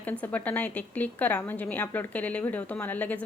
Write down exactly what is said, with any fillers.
आयकॉनचं button आहे ते click करा, म्हणजे मी अपलोड केलेले व्हिडिओ तुम्हाला लगेच